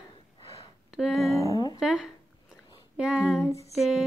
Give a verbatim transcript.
Yes.